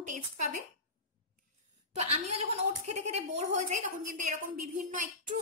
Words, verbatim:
Test পাবে। তো আমিও যখন ওটস খেতে খেতে বোর হয়ে যাই তখন কিন্তু এরকম বিভিন্ন একটু